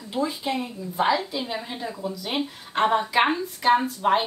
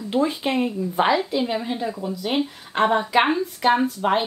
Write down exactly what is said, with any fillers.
durchgängigen Wald, den wir im Hintergrund sehen, aber ganz, ganz weit